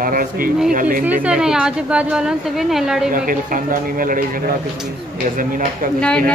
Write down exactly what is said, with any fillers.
नाराजगी या लेन देन में, आजू बाजू वालों से भी नहीं लड़े, या फिर खानदानी में लड़ाई झगड़ा कुछ भी, या जमीन आपका